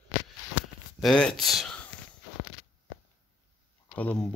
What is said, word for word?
Evet. Bakalım